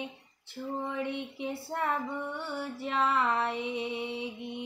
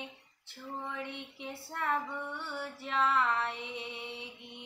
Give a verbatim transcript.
छोड़ के सब जाएगी।